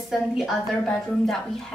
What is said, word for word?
than the other bedroom that we have.